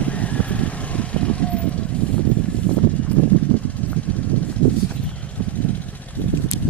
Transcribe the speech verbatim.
(no speech)